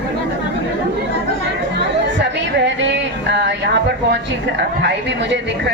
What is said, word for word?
सभी बहनें यहाँ पर पहुंची, भाई भी मुझे दिख रहे